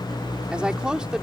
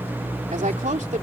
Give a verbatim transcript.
As I close the